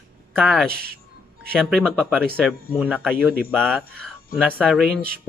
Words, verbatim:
Cash. Siyempre magpapa-reserve muna kayo, 'di ba? Nasa range